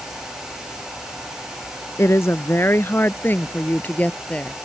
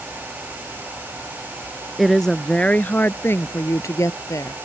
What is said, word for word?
It is a very hard thing for you to get there.